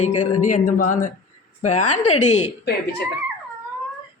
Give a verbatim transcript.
ready എന്തുമാന്ന് വേണ്ടടി പേപ്പിച്ചത്